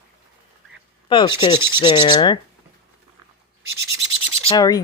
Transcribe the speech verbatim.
Focus there. How are you